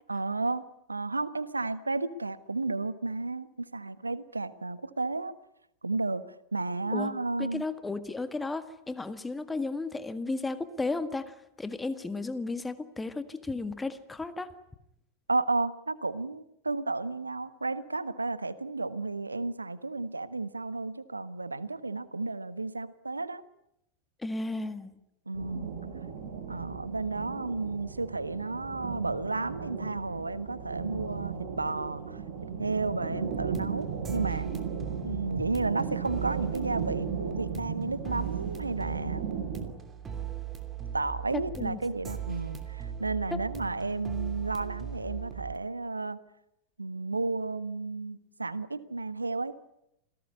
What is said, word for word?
Ờ, ờ, không em xài credit card cũng được mà, em xài credit card ờ, quốc tế á, cũng được mà. Ủa, cái cái đó, ủa chị ơi, cái đó em hỏi một xíu, nó có giống thẻ visa quốc tế không ta? Tại vì em chỉ mới dùng visa quốc tế thôi chứ chưa dùng credit card đó. ờ ờ nó cũng tương tự như nhau. Credit card thật ra là thẻ tín dụng, thì em xài trước em trả tiền sau thôi, chứ còn về bản chất thì nó cũng đều là visa quốc tế đó. À, Ừ. Ở bên đó ừm, siêu thị nó bự lắm, em tha hồ em có thể mua thịt bò, thịt heo và em tự nấu. Nhưng mà dĩ nhiên là nó sẽ không có những cái gia vị của Việt Nam như nước mắm hay là tỏi chắc hay là cái gì đó. Nên là chắc nếu mà em lo lắng thì em có thể ờ, mua sẵn một ít mang theo ấy.